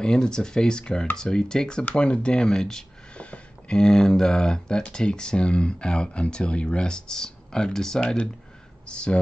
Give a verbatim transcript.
and it's a face card. So he takes a point of damage, and uh, that takes him out until he rests, I've decided. So